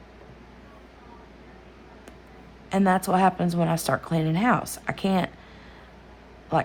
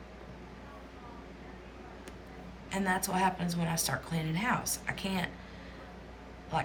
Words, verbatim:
And that's what happens when I start cleaning house. I can't